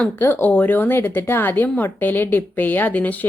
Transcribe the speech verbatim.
നമുക്ക് ഓരോന്ന് എടുത്തിട്ട് ആദ്യം മുട്ടയിൽ ഡിപ്പ് ചെയ്യുക. അതിനുശേഷം